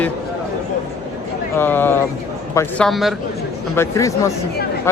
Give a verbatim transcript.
uh, by summer and by Christmas